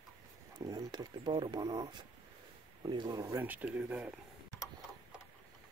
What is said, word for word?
And then take the bottom one off. I need a little wrench to do that.